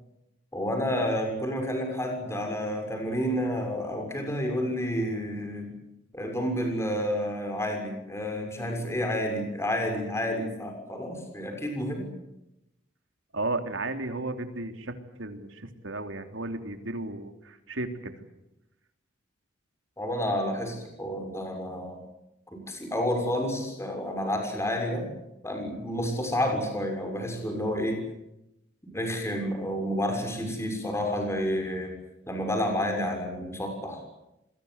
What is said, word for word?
هو انا كل ما اكلم حد على تمرين او كده يقول لي دمبل آه، عالي، آه، مش عارف ايه، عالي عالي عالي، فخلاص اكيد مهم. اه العالي هو بيدي شكل الشيست قوي، يعني هو اللي بيديله شيب كده. طبعا انا لاحظت الحوار ده. انا كنت في الاول خالص آه، ما بلعبش العالي ده، مستصعبه شويه او بحسه اللي هو ايه، رخم، او ما بعرفش اشيل فيه الصراحه زي لما بلعب عادي على المسطح.